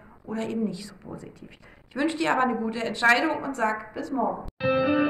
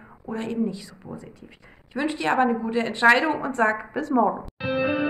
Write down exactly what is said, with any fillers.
oder eben nicht so positiv. Ich wünsche dir aber eine gute Entscheidung und sage bis morgen.